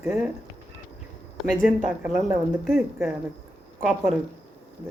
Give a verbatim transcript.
magenta கலரில் வந்துட்டு க காப்பர்